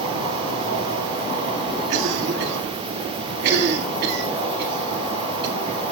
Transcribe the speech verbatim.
(no speech)